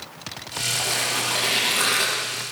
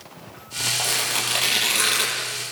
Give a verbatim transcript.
(no speech)